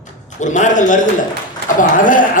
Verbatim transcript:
ஒரு மாறுதல் வருது இல்லை. அப்போ அதை